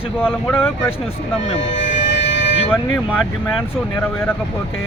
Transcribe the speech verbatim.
వాళ్ళని కూడా క్వశ్చన్ ఇస్తున్నాం మేము. ఇవన్నీ మా డిమాండ్స్ నెరవేరకపోతే